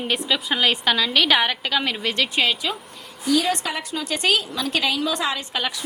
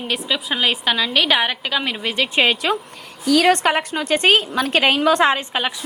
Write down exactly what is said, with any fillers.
డిస్క్రిప్షన్లో ఇస్తానండి, డైరెక్ట్గా మీరు విజిట్ చేయొచ్చు. ఈ రోజు కలెక్షన్ వచ్చేసి మనకి రెయిన్బో సారీస్ కలెక్షన్